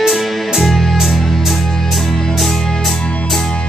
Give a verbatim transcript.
(no speech)